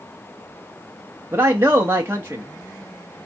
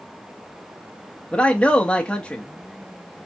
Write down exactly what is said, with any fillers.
But I know my country.